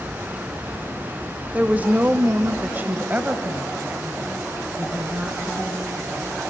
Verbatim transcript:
There was no moment that she'd ever forget that he did not believe.